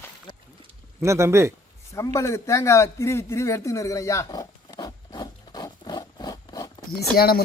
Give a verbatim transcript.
என்ன தம்பி? சம்பளுக்கு தேங்காவை திருவி திருவி எடுத்துக்கின்னு இருக்கிறேன் ஐயா. ஈஸியான